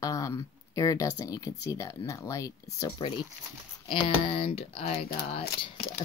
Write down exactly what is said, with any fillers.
um, iridescent. You can see that in that light. It's so pretty. And I got a